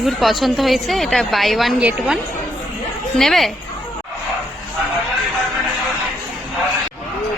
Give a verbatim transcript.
পছন্দ হয়েছে, এটা বাই ওয়ান গেট ওয়ান নেবে।